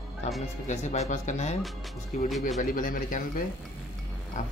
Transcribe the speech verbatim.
आपने इसको कैसे बाईपास करना है उसकी वीडियो भी अवेलेबल है मेरे चैनल पे।